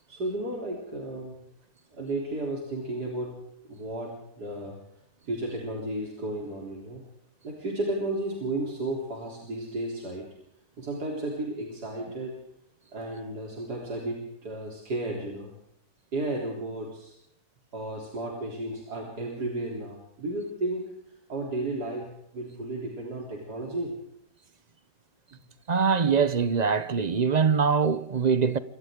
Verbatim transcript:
So, you know, like uh, lately I was thinking about what uh, future technology is going on, you know. Like, future technology is moving so fast these days, right? And sometimes I feel excited and uh, sometimes I get uh, scared, you know. A I robots or smart machines are everywhere now. Do you think our daily life will fully depend on technology? Ah, yes, exactly. Even now, we depend